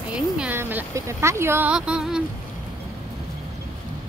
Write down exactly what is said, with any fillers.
Ayan nga, malapit na tayo.